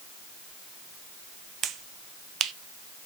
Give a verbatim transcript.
(no speech)